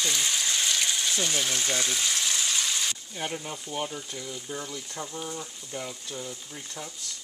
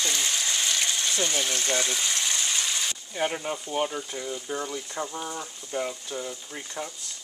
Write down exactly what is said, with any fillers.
singing is added. Add enough water to barely cover, about uh, three cups.